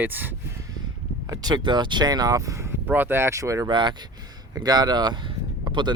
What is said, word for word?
I took the chain off, brought the actuator back, and got uh, I put the